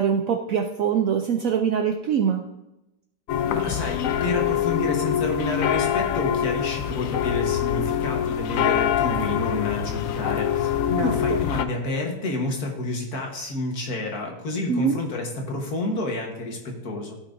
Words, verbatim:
un po' più a fondo senza rovinare il clima? Ma sai, per approfondire senza rovinare il rispetto, chiarisci che vuoi capire il significato delle idee altrui, non giudicare. Però fai domande aperte e mostra curiosità sincera, così il Mhm. confronto resta profondo e anche rispettoso.